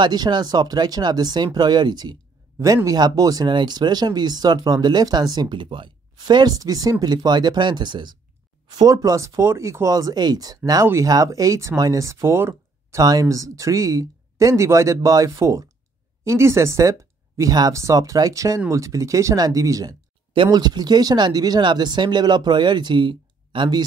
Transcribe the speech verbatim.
addition and subtraction have the same priority. When we have both in an expression, we start from the left and simplify. First, we simplify the parentheses. four plus four equals eight. Now we have eight minus four times three, then divided by four. In this step, we have subtraction, multiplication, and division. The multiplication and division have the same level of priority, and we